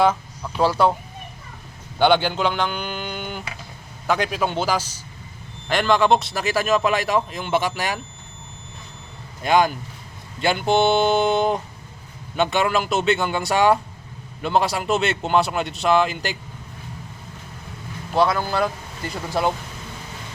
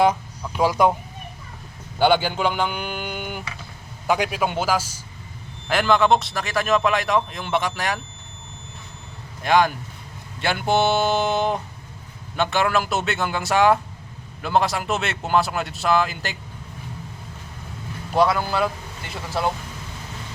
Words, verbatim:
Actual to. Lalagyan ko lang ng takip itong butas. Ayan mga kaboks, nakita nyo pala ito, yung bakat na yan. Ayan. Diyan po nagkaroon ng tubig hanggang sa lumakas ang tubig, pumasok na dito sa intake. Kuha ka ng ano, tissue dun sa loob.